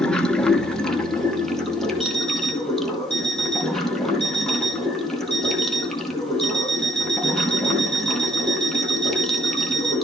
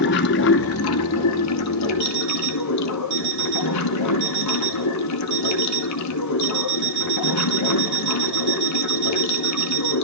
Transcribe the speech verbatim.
(no speech)